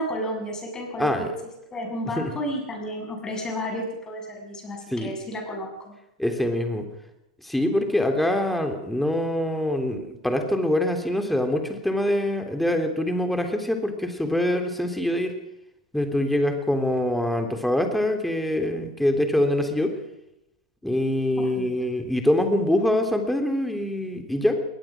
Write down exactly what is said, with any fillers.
Colombia, sé que en Ah, Colombia existe, es un banco y también ofrece varios tipos de servicios, así que sí, sí la conozco. ese mismo. Sí, porque acá no, para estos lugares así no se da mucho el tema de, de turismo por agencia porque es súper sencillo de ir. De Tú llegas como a Antofagasta, que, que de hecho es donde nací yo, Ok. y, y tomas un bus a San Pedro y, y ya.